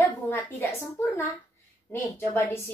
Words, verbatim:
bunga tidak sempurna. Nih, coba di sini.